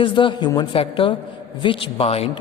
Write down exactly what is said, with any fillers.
is the human factor which bind